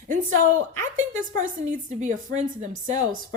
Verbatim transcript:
And so I think this person needs to be a friend to themselves